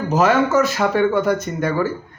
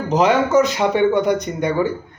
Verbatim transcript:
ভয়ঙ্কর সাপের কথা চিন্তা করি